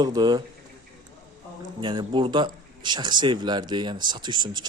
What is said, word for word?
Yəni burada şəxsi evlərdir, yəni satış üçün